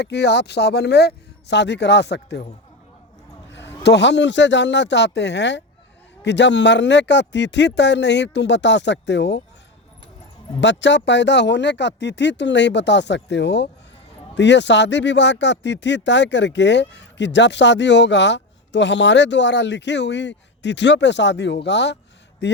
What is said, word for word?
कि आप सावन में शादी करा सकते हो। तो हम उनसे जानना चाहते हैं कि जब मरने का तिथि तय नहीं तुम बता सकते हो, बच्चा पैदा होने का तिथि तुम नहीं बता सकते हो, तो ये शादी विवाह का तिथि तय करके कि जब शादी होगा तो हमारे द्वारा लिखी हुई तिथियों पे शादी होगा,